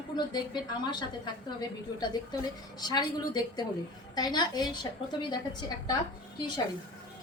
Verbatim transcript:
সম্পূর্ণ দেখবেন, আমার সাথে থাকতে হবে ভিডিওটা দেখতে হলে, শাড়িগুলো দেখতে হলে, তাই না? এই প্রথমেই দেখাচ্ছি একটা কি শাড়ি,